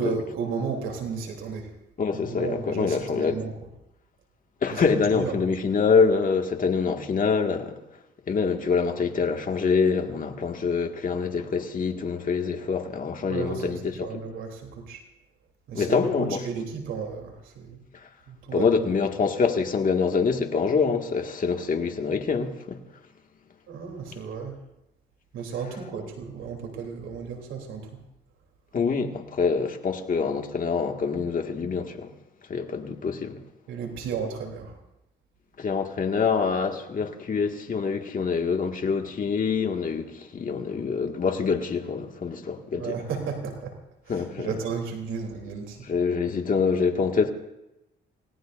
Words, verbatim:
Au moment où personne ne s'y attendait. Ouais, c'est ça, et après, bon, il a changé. L'année dernière, on fait une demi-finale, cette année, on est en finale. Et même, tu vois, la mentalité, elle a changé. On a un plan de jeu clair, net et précis. Tout le monde fait les efforts. Il a vraiment changé les mentalités surtout. Mais tant mieux. l'équipe. Pour moi, notre meilleur transfert ces cinq dernières années, c'est pas un joueur. Hein. C'est Luis Enrique. Hein. Ah, c'est vrai. Mais c'est un tout, quoi. Tu vois, on peut pas vraiment dire ça, c'est un tout. Oui, après, je pense qu'un entraîneur comme lui nous a fait du bien, tu vois. Il n'y a pas de doute possible. Et le pire entraîneur? Pire entraîneur, à sous l'ère Q S I, on a eu qui? On a eu Ancelotti, on a eu qui? On a eu. Euh... Bon, c'est Galtier, pour la fin de l'histoire. Galtier. Ouais. J'attendais que tu me dises Galtier. J'ai hésité, j'avais pas en tête.